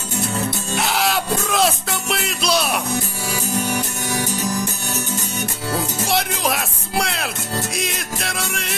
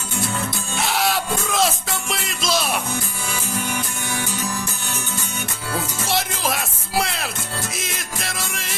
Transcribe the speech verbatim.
А, просто бидло! Ворюга, смерть і терорист!